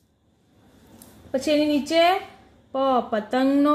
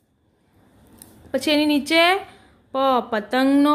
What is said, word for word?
પછી એની નીચે પ પતંગનો